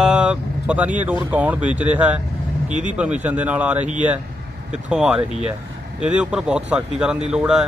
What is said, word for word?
पता नहीं ये डोर कौन बेच रहा है, किहदी परमिशन दे नाल आ रही है, कित्थों आ रही है, इहदे उपर बहुत सख्ती करन दी लोड़ है।